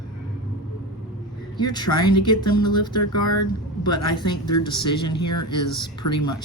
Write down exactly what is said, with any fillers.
You're trying to get them to lift their guard, but I think their decision here is pretty much